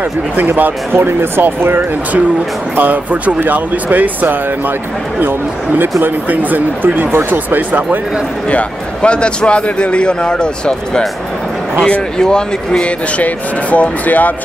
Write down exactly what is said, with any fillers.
Have you been thinking about porting this software into uh, virtual reality space uh, and like you know manipulating things in three D virtual space that way? Yeah, well that's rather the Leonardo software. Awesome. Here you only create the shapes, the forms, the objects.